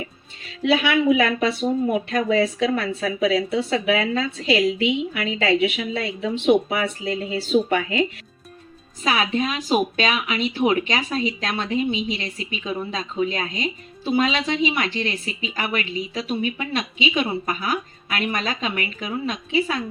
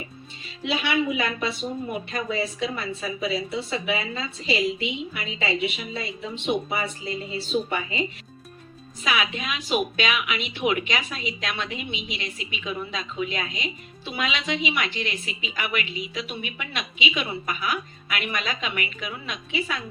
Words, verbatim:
लहान मुलांपासून मोठ्या वयस्कर माणसांपर्यंत सगळ्यांनाच हेल्दी आणि डायजेशनला एकदम सोपा असलेले हे सूप आहे। साध्या सोप्या आणि थोडक्या साहित्यामध्ये मी ही रेसिपी करून दाखवली आहे। तुम्हाला जर ही माझी रेसिपी आवडली तर तुम्ही पण नक्की करून पहा आणि मला कमेंट करून नक्की सांगा।